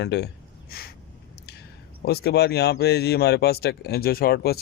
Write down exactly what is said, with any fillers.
उसके बाद यहाँ पे जी हमारे पास जो शॉर्ट को